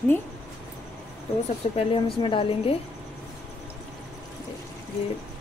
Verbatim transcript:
नहीं तो सबसे पहले हम इसमें डालेंगे ये